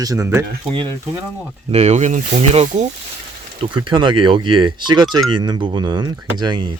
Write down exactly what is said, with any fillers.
주시는데 네, 동일, 동일한 것 같아요. 네, 여기는 동일하고 또 불편하게 여기에 씨가잭이 있는 부분은 굉장히